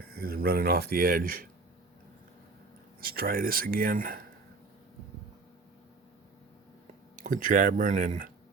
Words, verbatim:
He's running off the edge. Let's try this again. Quit jabbering and